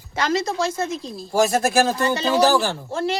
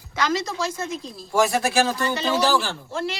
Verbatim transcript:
আমি তো পয়সা দিই কিনি। পয়সাটা কেন তুমি তুমি দাও কেন? ও